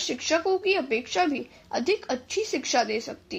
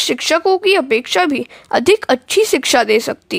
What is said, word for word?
शिक्षकों की अपेक्षा भी अधिक अच्छी शिक्षा दे सकती है।